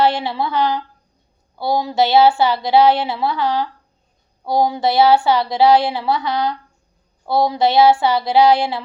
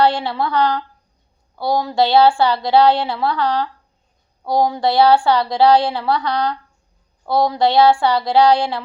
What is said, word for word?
नमः। ओम दयासागराय नमः। ओम दयासागराय नमः। ओम दयासागराय नमः।